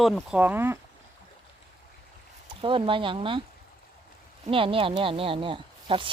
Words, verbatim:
ต้นของต้นมาอย่างนะเนี่ยเนี่ยเนี่ยเนี่ยเนี่ย